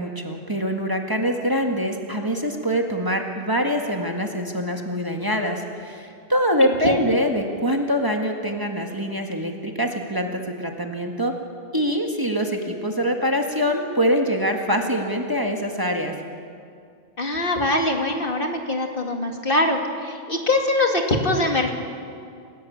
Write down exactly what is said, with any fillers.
mucho, pero en huracanes grandes a veces puede tomar varias semanas en zonas muy dañadas. Todo depende de cuánto daño tengan las líneas eléctricas y plantas de tratamiento y si los equipos de reparación pueden llegar fácilmente a esas áreas. Ah, vale, bueno, ahora me queda todo más claro. ¿Y qué hacen los equipos de emergencia